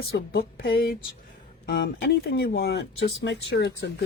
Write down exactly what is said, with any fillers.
a book page, um, anything you want. Just make sure it's a good